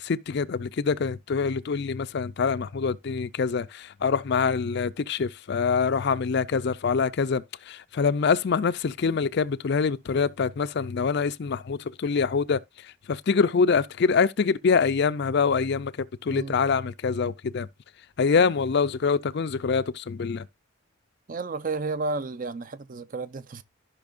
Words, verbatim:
ست كانت قبل كده كانت هي اللي تقول لي مثلا تعالى يا محمود وديني كذا، اروح معاها ال- تكشف، اروح اعمل لها كذا، ارفع لها كذا. فلما اسمع نفس الكلمه اللي كانت بتقولها لي بالطريقه بتاعت مثلا لو انا اسمي محمود فبتقول لي يا حوده، فافتكر حوده، افتكر افتكر بيها ايامها بقى، وايام ما كانت بتقول لي مم. تعالى اعمل كذا وكده. ايام والله وذكريات، وتكون ذكريات اقسم بالله. يلا خير، هي بقى ال- يعني حتة الذكريات دي